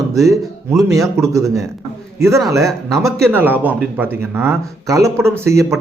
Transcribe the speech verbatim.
வந்து முழுமையாக கொடுக்குதுங்க. இதனால் நமக்கு என்ன லாபம் அப்படின்னு பார்த்தீங்கன்னா, கலப்படம் செய்யப்பட்ட